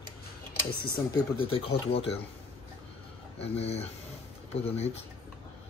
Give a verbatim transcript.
I see some people that take hot water and uh, put on it.